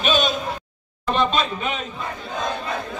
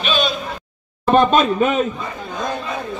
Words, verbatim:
Ba bari nơi